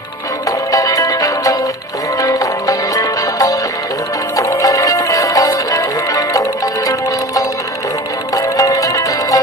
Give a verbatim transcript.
(no speech)